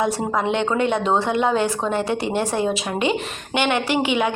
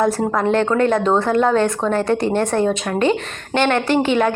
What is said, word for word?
కావాల్సిన పని లేకుండా ఇలా దోశల్లా వేసుకొని అయితే తినేసేయొచ్చండి. నేనైతే ఇంక ఇలా